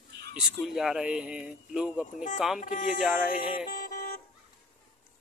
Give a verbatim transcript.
School जा रहे हैं, लोग अपने काम के लिए जा रहे हैं।